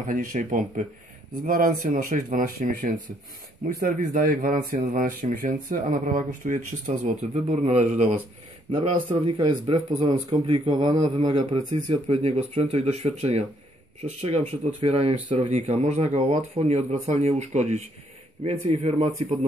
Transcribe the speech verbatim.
mechanicznej pompy z gwarancją na sześć do dwunastu miesięcy. Mój serwis daje gwarancję na dwanaście miesięcy, a naprawa kosztuje trzysta złotych. Wybór należy do Was. Naprawa sterownika jest wbrew pozorom skomplikowana, wymaga precyzji, odpowiedniego sprzętu i doświadczenia. Przestrzegam przed otwieraniem sterownika. Można go łatwo, nieodwracalnie uszkodzić. Więcej informacji pod